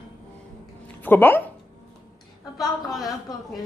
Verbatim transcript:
Ficou bom? Eu pau, um pouquinho.